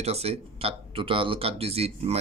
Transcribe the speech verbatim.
আছে, cut total cut digit